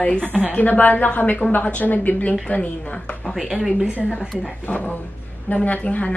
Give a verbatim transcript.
Guys, kinabahan lang kami kung bakit siya nagbi-blink kanina. Okay, anyway, bilisan na kasi natin. Oo. Dami nating hanap.